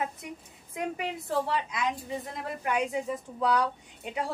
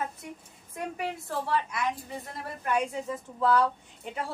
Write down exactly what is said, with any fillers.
Simple sober and reasonable প্রাইসে just wow. এটা